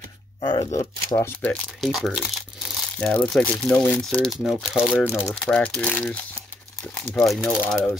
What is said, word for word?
are the Prospect papers. Now, it looks like there's no inserts, no color, no refractors, probably no autos.